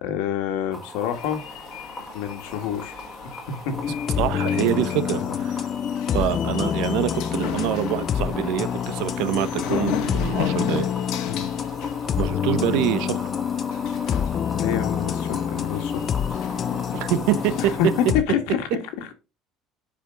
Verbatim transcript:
أه بصراحة من شهور. صح، هي دي الفكرة. فأنا يعني أنا كنت أنا أعرف واحد صاحبي ليا كنت لسه بتكلم معاه تليفون من عشر دقايق، ما شفتوش بقالي شهر. ايوه